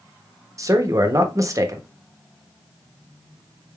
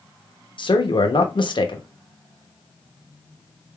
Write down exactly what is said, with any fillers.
Sir, you are not mistaken.